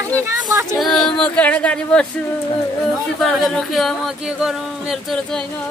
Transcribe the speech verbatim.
म काँडा गाडी बस्छु पिपलको रुखमा म के गरौँ मेरो छोरो छैन।